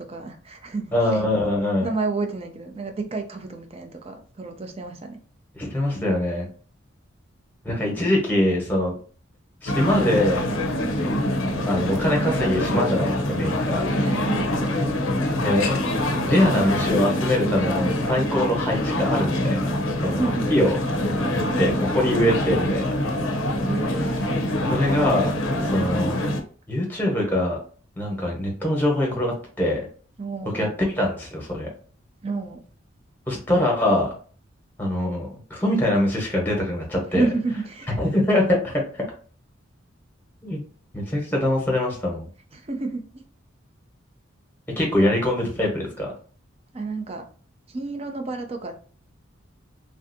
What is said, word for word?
とか名前覚えてないけど、なんかでっかい兜みたいなのとか取ろうとしてましたね。してましたよね。なんか一時期、その、島で、あの、お金稼ぎ島じゃないですか、今から。で、レアな虫を集めるための最高の配置があるみたいな。木を、で、ここに植えてみたいな。これが、その、YouTube が、なんかネットの情報に転がってて、僕やってみたんですよ、それ。そしたら、あの、クソみたいな虫しか出たくなっちゃって。めちゃくちゃ騙されましたもん。え、結構やり込んでるタイプですか？あ、なんか、金色のバラとか